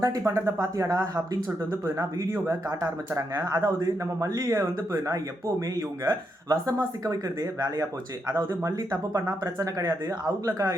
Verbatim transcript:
பொண்டாட்டி பண்றதை பாத்தியாடா அப்படின்னு சொல்லிட்டு வந்து போயினா வீடியோவை காட்ட ஆரம்பிச்சாங்க. அதாவது நம்ம மல்லியை வந்து போயினா எப்பவுமே இவங்க வசமா சிக்க வைக்கிறதே வேலையா போச்சு. அதாவது மல்லி தப்பு பண்ணா பிரச்சனை கிடையாது, அவங்களுக்கு